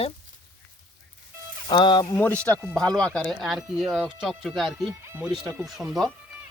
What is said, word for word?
মরিচটা খুব ভালো আকারে আর কি, চকচকে আর কি, মরিচটা খুব সুন্দর।